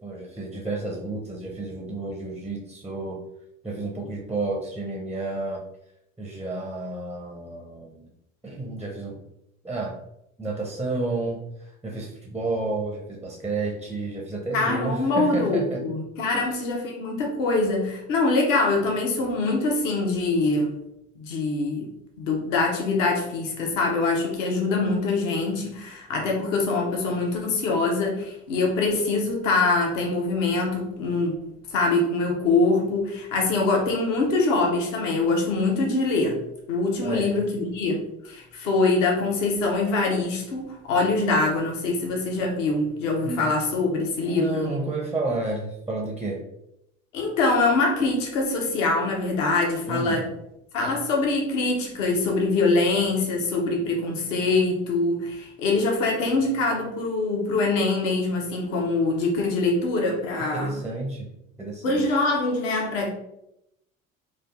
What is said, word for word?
Pô, já fiz diversas lutas, já fiz judô, jiu-jitsu, já fiz um pouco de boxe, de M M A, já, já fiz um, ah, natação, já fiz futebol, já fiz basquete, já fiz até esgrima. Caramba, Rodolfo. Caramba, você já fez muita coisa. Não, legal, eu também sou muito assim de, de do- da atividade física, sabe? Eu acho que ajuda muito a gente, até porque eu sou uma pessoa muito ansiosa e eu preciso estar em movimento, hum, sabe, com o meu corpo. Assim, eu go- tenho muitos hobbies também, eu gosto muito de ler. O último livro É, que li foi da Conceição Evaristo, Olhos d'Água. Não sei se você já viu, já ouviu falar sobre esse não, livro. nunca ouvi falar. Fala do quê? Então, é uma crítica social, na verdade, fala, Uhum. fala sobre críticas, sobre violência, sobre preconceito. Ele já foi até indicado para o Enem mesmo, assim, como dica de leitura para Interessante, os interessante. jovens, né?